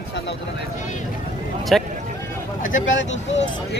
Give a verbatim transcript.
इंशाल्लाह उतना। चेक। अच्छा प्यारे दोस्तों